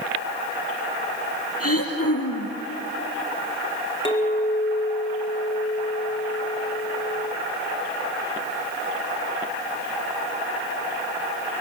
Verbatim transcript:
(no speech)